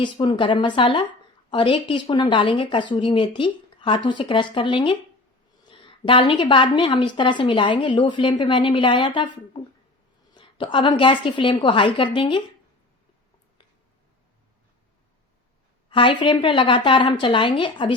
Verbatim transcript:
Teaspoon गरम मसाला और एक टीस्पून हम डालेंगे कसूरी मेथी, हाथों से क्रश कर लेंगे। डालने के बाद में हम इस तरह से मिलाएंगे। लो फ्लेम पे मैंने मिलाया था, तो अब हम गैस की फ्लेम को हाई कर देंगे। हाई फ्लेम पर लगातार हम चलाएंगे। अब